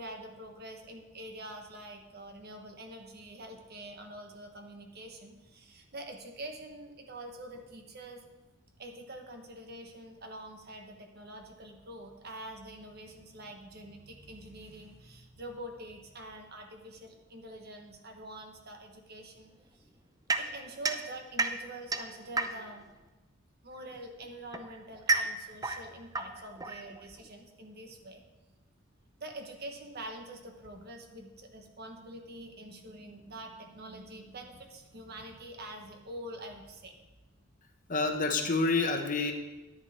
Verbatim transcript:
track the progress in areas like uh, renewable energy, healthcare, and also the communication. The education, it also the teachers ethical considerations alongside the technological growth as the innovations like genetic engineering, robotics, and artificial intelligence advance the education. It ensures that individuals consider the moral, environmental, and social impacts of their decisions in this way. The education balances the progress with responsibility, ensuring that technology benefits humanity as a whole, I would say. Uh, that's truly agree.